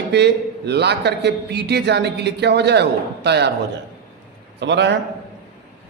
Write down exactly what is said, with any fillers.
पे ला करके पीटे जाने के लिए क्या हो जाए, वो तैयार हो जाए। समझ रहे हैं?